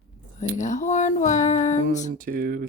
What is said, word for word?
We got hornworms. One, two,